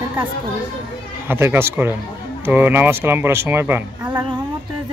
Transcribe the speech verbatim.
কাজ করি, হাতের কাজ করেন। তো নামাজ কালাম পড়ার সময় পান? আল্লাহর রহমতে